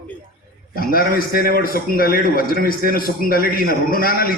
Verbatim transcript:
బంగారం ఇస్తేనే వాడు సుఖంగా లేడు, వజ్రం ఇస్తేనే సుఖంగా లేడు. ఈయన రెండు నాణాలు